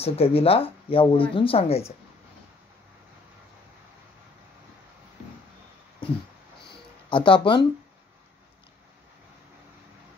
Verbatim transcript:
असं कवीला या ओळीतून सांगायचं. आता आपण